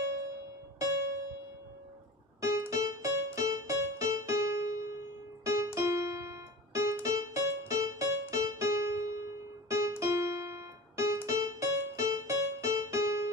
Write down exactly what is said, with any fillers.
(no speech)